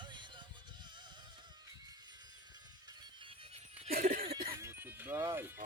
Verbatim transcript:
Musod na.